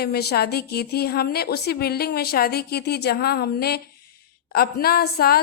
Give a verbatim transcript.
में शादी की थी। हमने उसी बिल्डिंग में शादी की थी जहां हमने अपना साथ